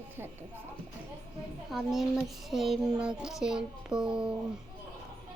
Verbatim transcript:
Kami magse magselfone.